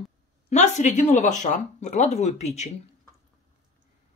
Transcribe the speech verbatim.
На середину лаваша выкладываю печень.